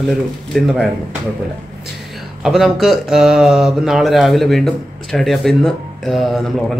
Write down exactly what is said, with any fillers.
നല്ലൊരു ഡിന്നറായിരുന്നു, കുഴപ്പമില്ല. അപ്പോൾ നമുക്ക് നാളെ രാവിലെ വീണ്ടും സ്റ്റാർട്ട് ചെയ്യാം. അപ്പോൾ ഇന്ന് നമ്മൾ ഉറങ്ങാം.